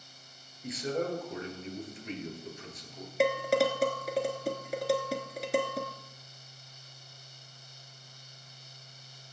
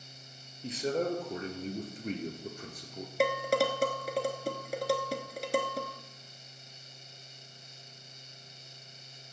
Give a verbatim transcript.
He set out accordingly with three of the principal.